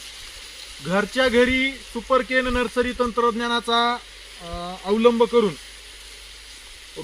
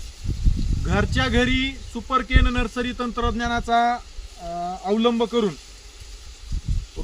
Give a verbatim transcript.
घरच्या घरी सुपर केन नर्सरी तंत्रज्ञानाचा अवलंब करून